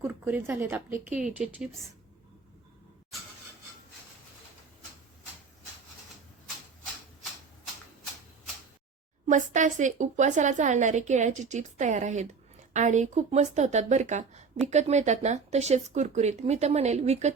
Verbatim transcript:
कुरकुरीत झालेत आपले केळीचे चिप्स. मस्त असे उपवासाला चालणारे केळ्याचे चिप्स तयार आहेत आणि खूप मस्त होतात बरं का. विकत मिळतात ना तसेच कुरकुरीत. मी तर म्हणेल विकत